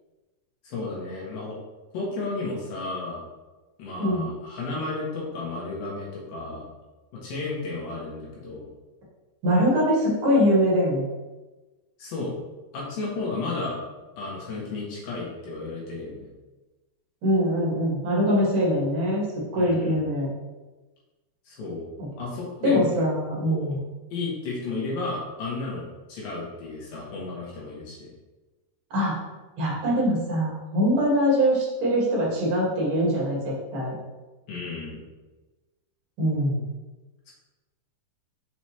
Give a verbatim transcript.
そうだね。まあ、お東京にもさ、まあ、花丸とか丸亀とか、まあ、チェーン店はあるんだけど、丸亀すっごい有名だよね。そう、あっちの方がまだ、あの、讃岐に近いっては言われてるよね。うんうんうん。丸亀製麺ね。すっごい有うん。名。そう。あそこでもでさ、うん。いいっていう人もいれば、あんなの違うっていうさ、本場の人もいるし。あ、やっぱでもさ、本場の味を知ってる人は違うって言うんじゃない絶対。うん。うん。